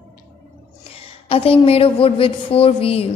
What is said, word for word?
A thing made of wood with four wheels.